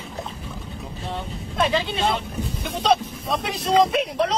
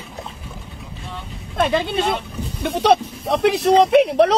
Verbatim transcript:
Ay, dari ni su. Diputok. Apa ni su apa ni? Balok.